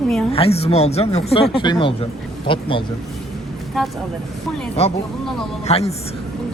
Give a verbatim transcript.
Ya. Hangisi mi alacaksın yoksa şey mi alacaksın? Tat mı alacaksın? Tat alırım. Ha bu? Bundan alalım. Hangisi?